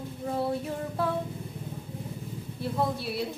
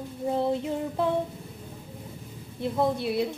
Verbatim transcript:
Roll your boat. You hold your